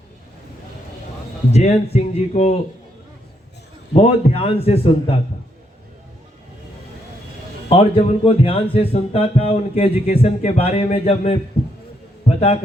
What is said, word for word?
जयंत सिंह जी को बहुत ध्यान से सुनता था और जब उनको ध्यान से सुनता था, उनके एजुकेशन के बारे में जब मैं पता